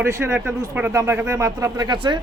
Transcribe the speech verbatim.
একটা লুজ পাটার দাম রাখা যায় মাত্র আপনার কাছে